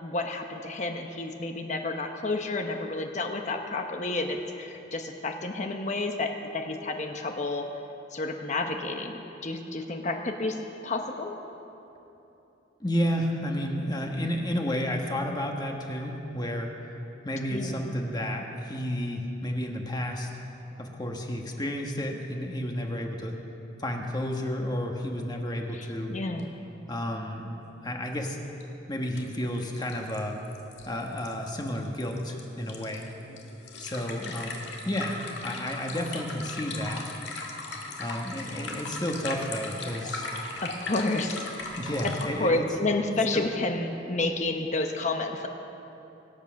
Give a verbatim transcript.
what happened to him, and he's maybe never got closure and never really dealt with that properly, and it's just affecting him in ways that that he's having trouble sort of navigating. Do you do you think that could be s- possible? Yeah, I mean, uh, in a in a way, I thought about that too, where maybe it's Mm, something that he maybe in the past, of course, he experienced it. He n- he was never able to find closure, or he was never able to. yeah. Um, I, I guess maybe he feels kind of a, a, a similar guilt in a way. So um, yeah, I, I I definitely can see that. Um, it, it- it's still tough though, because Of course. yeah, Of it, course. it's And then it's especially still. with him making those comments